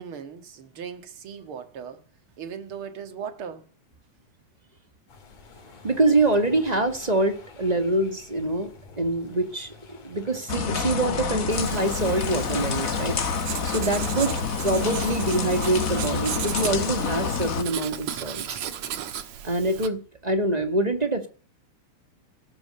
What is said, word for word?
Humans drink seawater even though it is water. Because we already have salt levels, you know, in which because sea, seawater contains high salt water levels, right? So that would probably dehydrate the body because we also have certain amount of salt, and it would I don't know, wouldn't it have